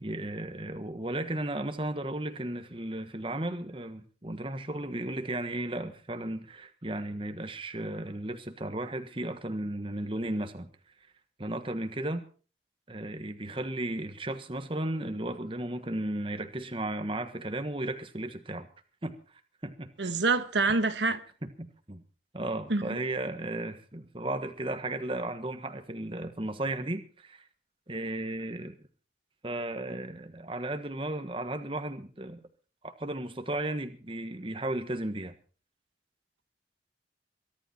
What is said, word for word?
ي- ولكن انا مثلا اقدر اقول لك ان في ال- في العمل، آه، وانت رايح الشغل بيقول لك يعني ايه، لا فعلا يعني ما يبقاش آه، اللبس بتاع الواحد فيه اكتر من من لونين مثلا، لان اكتر من كده آه، بيخلي الشخص مثلا اللي واقف قدامه ممكن ما يركزش مع معاه في كلامه ويركز في اللبس بتاعه. بالظبط، عندك حق. اه فهي آه، في بعض كده الحاجات اللي عندهم حق في ال- في النصايح دي. آه، فعلى قد الوا- على قد الواحد آه، قدر المستطاع يعني بي- بيحاول يلتزم بيها.